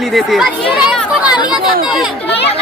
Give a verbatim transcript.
देते हैं।